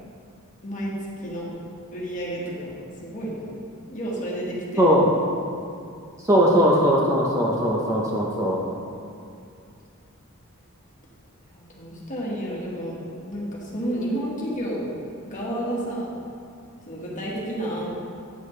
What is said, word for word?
毎月の売り上げとかすごいな。要はそれでできてる。そう。そうそうそうそうそうそうそうそう。どうしたらいいやろ。でもなんかその日本企業側がさ、その具体的な案